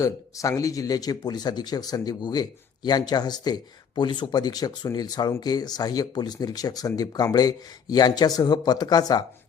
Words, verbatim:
सांगली जिल्ह्याचे पोलीस अधीक्षक संदीप घुगे यांच्या हस्ते पोलीस उपाधीक्षक सुनील साळुंके, सहाय्यक पोलीस निरीक्षक संदीप कांबळे यांच्यासह पथकाचा